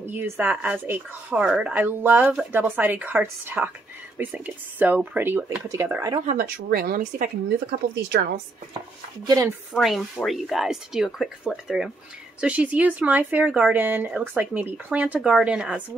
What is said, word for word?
use that as a card. I love double-sided cardstock. I always think it's so pretty what they put together. I don't have much room. Let me see if I can move a couple of these journals, get in frame for you guys to do a quick flip through. So she's used My Fair Garden. It looks like maybe Plant a Garden as